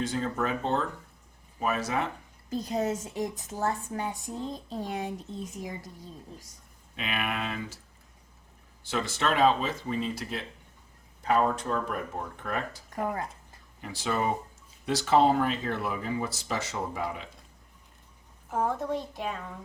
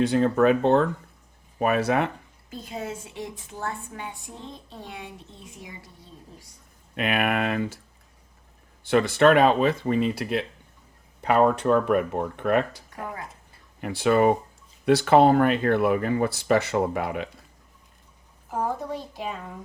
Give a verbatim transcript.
using a breadboard. Why is that? Because it's less messy and easier to use. And so to start out with, we need to get power to our breadboard, correct? Correct. And so this column right here, Logan, what's special about it? All the way down